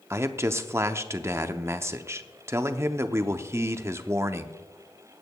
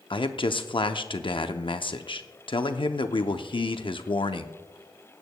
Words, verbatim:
I have just flashed to Dad a message telling him that we will heed his warning.